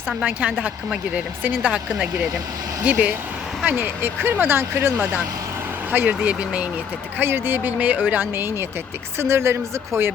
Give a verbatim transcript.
Ben kendi hakkıma girerim, senin de hakkına girerim gibi hani kırmadan kırılmadan hayır diyebilmeyi niyet ettik. Hayır diyebilmeyi öğrenmeye niyet ettik. Sınırlarımızı koyabildik.